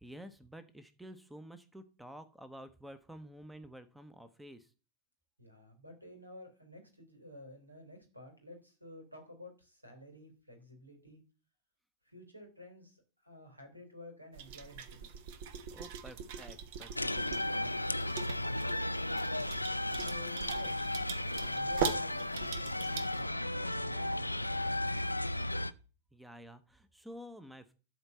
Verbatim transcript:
Yes, but still so much to talk about work from home and work from office. Yeah, but in our next uh, in the next part, let's uh, talk about salary flexibility, future trends, uh, hybrid work, and employee happiness. Oh, perfect, perfect, perfect. Yeah. So yes, uh, here we are going to discussing a lot, uh, a long discussion about this. Yeah, yeah. So my